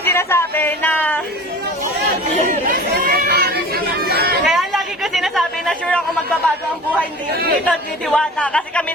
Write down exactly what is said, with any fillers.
Sinasabi na... Kaya lagi ko sinasabi na sure ako magbabago ang buhay dito, Diwata. Kasi kami